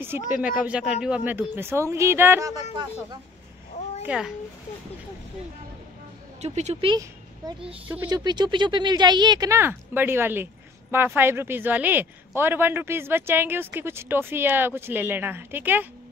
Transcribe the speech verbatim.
Seat पे मैं कब्जा कर रही हूँ। अब मैं धूप में सोऊंगी इधर। क्या चुपी चुपी चुपी चुपी चुपी चुपी मिल जाएगी एक ना बड़ी वाली फाइव रुपीज वाले, और वन रुपीज बच जाएंगे उसकी कुछ टॉफी या कुछ ले लेना, ठीक है।